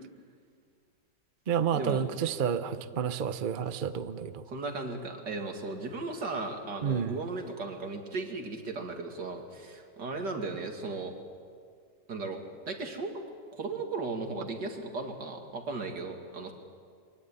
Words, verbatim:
いや、まあ、多分、でも、靴下履きっぱなしとかそういう話だと思うんだけど。そんな感じか。え、でもそう、自分もさ、あの、魚うん。の目とかなんかめっちゃ一時期できてたんだけどさ、あれなんだよね、その、なんだろう。だいたい小学、子供の頃の方ができやすいとかあるのかなわかんないけど、あの、